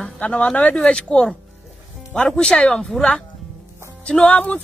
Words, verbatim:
kana vana vedu vechikoro vari kushayiwa mvura. Tinoamutsa